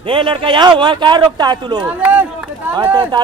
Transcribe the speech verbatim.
रे लड़का यहाँ वहाँ कहाँ रोकता है तू लोग?